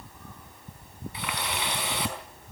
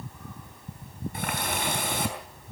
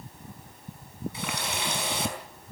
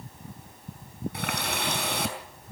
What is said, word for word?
(no speech)